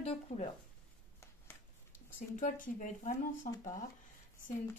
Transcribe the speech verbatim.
de couleurs. C'est une toile qui va être vraiment sympa. C'est une